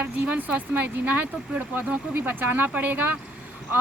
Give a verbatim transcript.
जीवन स्वस्थमय जीना है तो पेड़ पौधों को भी बचाना पड़ेगा।